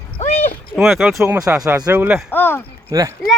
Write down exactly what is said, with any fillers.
Uy! Đúng rồi, cao su mà xả xả rêu lên. Ờ. Lên.